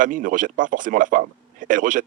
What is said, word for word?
famille ne rejette pas forcément la femme. Elle rejette